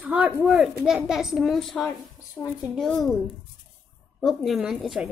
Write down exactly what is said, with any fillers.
hard work. That that's the most hardest one to do. Oh, never mind. It's right there.